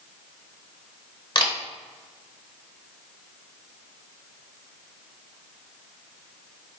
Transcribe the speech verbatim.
(no speech)